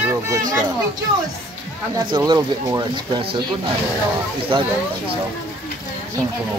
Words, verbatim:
Real good stuff. It's a little bit more expensive, but not a lot. At least I don't think so. Something from a